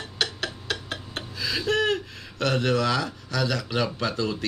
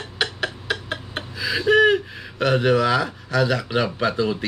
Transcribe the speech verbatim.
Aduh, anak ng patuti.